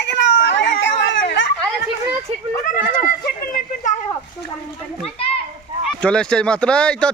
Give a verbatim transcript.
চলে এসছে মাত্র এই তো